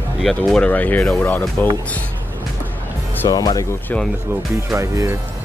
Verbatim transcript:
You got the water right here though with all the boats. So I'm about to go chill on this little beach right here.